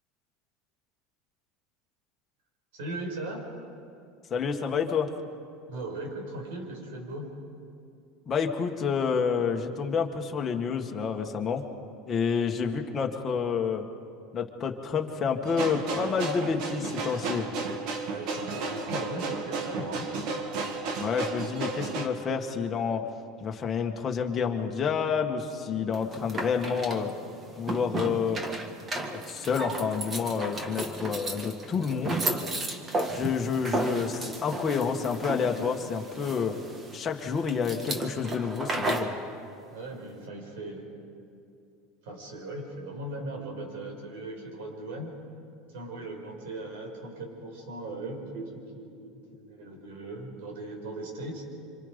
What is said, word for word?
Salut Loïc, ça va? Salut, ça va et toi? Bah ouais, écoute, tranquille, qu'est-ce que tu fais de beau? Bah écoute, euh, j'ai tombé un peu sur les news là récemment et j'ai vu que notre, euh, notre pote Trump fait un peu pas mal de bêtises ces temps-ci. Ah ouais, ok, à ce point, hein. Ouais, je me dis, mais qu'est-ce qu'il va faire s'il en, il va faire une troisième guerre mondiale ou s'il est en train de réellement euh, vouloir euh, être seul, enfin du moins euh, connaître euh, de tout le monde. Je, je, je, c'est incohérent, c'est un peu aléatoire, c'est un peu. euh, chaque jour, il y a quelque chose de nouveau, c'est bizarre. Ouais, mais enfin, il fait. Enfin, c'est. Ouais, il fait vraiment de la merde. Genre, bah, t'as t'as vu avec les droits de douane? Tu sais, en gros, il a augmenté à trente-quatre pour cent euh, tous les trucs qui, qui venaient euh, de, dans des, dans des States.